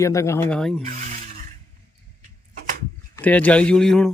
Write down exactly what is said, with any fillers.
ਜਾਂਦਾ ਗਾਹਾਂ ਗਾਹਾਂ ਹੀ ਤੇ ਜਾਲੀ ਜੂਲੀ ਹੁਣ